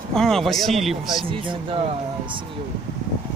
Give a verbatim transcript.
А, Васильев. Семья. Да, семью.